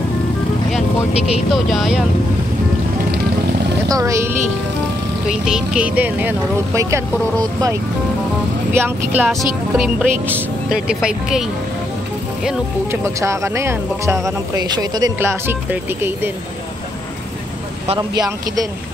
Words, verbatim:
Ayan, forty K ito, Giant. Ito, Rayleigh. twenty-eight K din. Ayan, road bike yan. Puro road bike. Bianchi Classic, cream brakes. thirty-five K. Ayan, oh, pucha, bagsakan na yan. Bagsakan ng presyo. Ito din, Classic, thirty K din. Parang Bianchi din.